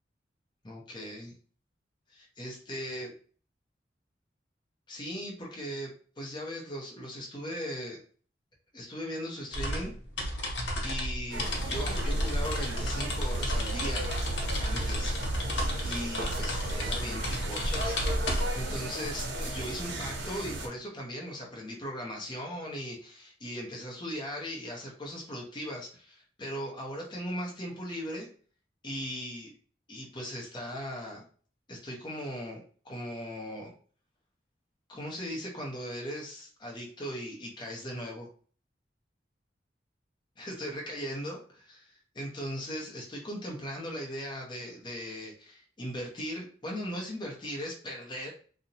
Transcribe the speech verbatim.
Okey. Este, sí, porque, pues, ya ves, los los estuve estuve viendo su streaming y yo yo jugaba veinticinco horas al día antes y, pues, era bien picochas. Entonces, yo hice un pacto y por eso también, o sea, aprendí programación y y empecé a estudiar y a hacer cosas productivas. Pero ahora tengo más tiempo libre y y, pues, está estoy como como ¿cómo se dice cuando eres adicto y y caes de nuevo? Estoy recayendo. Entonces, estoy contemplando la idea de de invertir, bueno, no es invertir, es perder